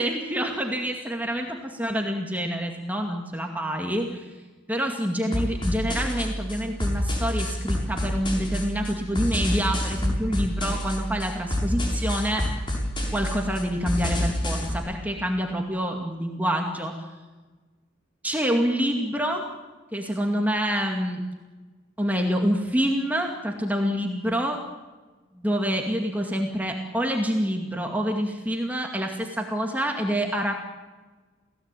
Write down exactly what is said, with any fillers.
esempio, devi essere veramente appassionata del genere, se no non ce la fai. Però sì, gener generalmente ovviamente una storia è scritta per un determinato tipo di media, per esempio un libro, quando fai la trasposizione qualcosa la devi cambiare per forza, perché cambia proprio il linguaggio. C'è un libro che secondo me, o meglio un film tratto da un libro, dove io dico sempre o leggi il libro o vedi il film, è la stessa cosa ed è Ara